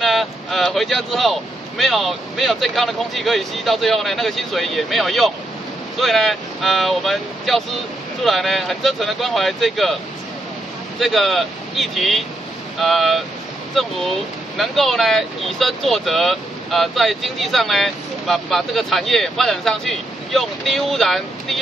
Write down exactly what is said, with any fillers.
呢，呃，回家之后没有没有健康的空气可以吸，到最后呢，那个薪水也没有用。所以呢，呃，我们教师出来呢，很真诚的关怀这个这个议题，呃，政府能够呢以身作则，呃，在经济上呢，把把这个产业发展上去，用低污染、低